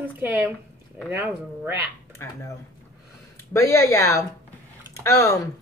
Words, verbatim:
came and that was a wrap. I know. But yeah, y'all. Um,